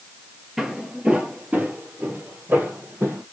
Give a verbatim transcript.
(no speech)